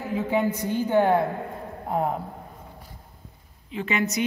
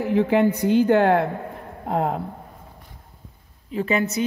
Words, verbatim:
you can see the uh, you can see